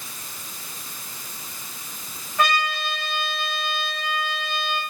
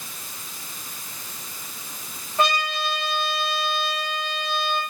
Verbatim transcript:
(no speech)